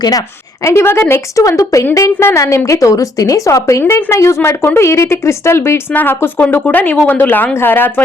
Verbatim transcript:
ಓಕೆನಾ. ಅಂಡ್ ಇವಾಗ ನೆಕ್ಸ್ಟ್ ಒಂದು ಪೆಂಡೆಂಟ್ ನ ನಾನು ನಿಮ್ಗೆ ತೋರಿಸ್ತೀನಿ. ಸೊ ಆ ಪೆಂಡೆಂಟ್ ನ ಯೂಸ್ ಮಾಡ್ಕೊಂಡು ಈ ರೀತಿ ಕ್ರಿಸ್ಟಲ್ ಬೀಡ್ಸ್ ನ ಹಾಕಿಸ್ಕೊಂಡು ಕೂಡ ನೀವು ಒಂದು ಲಾಂಗ್ ಹಾರ ಅಥವಾ